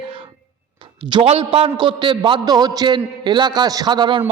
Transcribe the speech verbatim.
জল পান করতে বাধ্য হচ্ছেন এলাকার সাধারণ